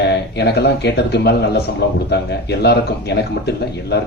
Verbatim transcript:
எனக்கெல்லாம் கேட்டதுக்கு மேல நல்ல சம்பளம் கொடுத்தாங்க எல்லாருக்கும், எனக்கு மட்டும் இல்லை எல்லாருக்கும்.